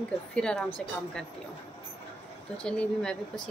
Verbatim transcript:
फिर आराम से काम करती हूँ। तो चलिए अभी मैं भी पसीना